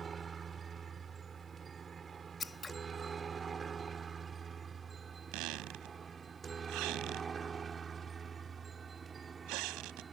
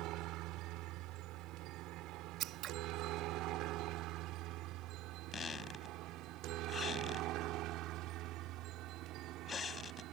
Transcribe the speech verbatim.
(no speech)